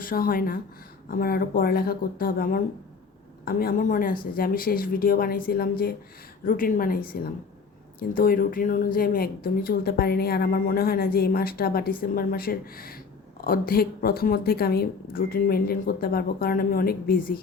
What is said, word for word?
সমস্যা হয় না, আমার আরও পড়ালেখা করতে হবে। আমার আমি আমার মনে আছে যে আমি শেষ ভিডিও বানাইছিলাম যে রুটিন বানাইছিলাম, কিন্তু ওই রুটিন অনুযায়ী আমি একদমই চলতে পারিনি। আর আমার মনে হয় না যে এই মাসটা বা ডিসেম্বর মাসের অর্ধেক প্রথম অর্ধেক আমি রুটিন মেনটেন করতে পারবো, কারণ আমি অনেক বিজি।